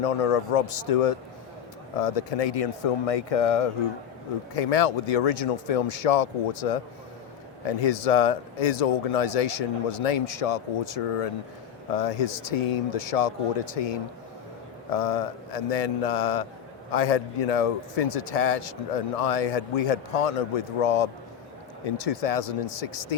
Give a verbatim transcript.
In honor of Rob Stewart, uh, the Canadian filmmaker who, who came out with the original film Sharkwater, and his, uh, his organization was named Sharkwater, and uh, his team, the Sharkwater team. Uh, and then uh, I had, you know, Fins Attached, and I had, we had partnered with Rob in two thousand sixteen.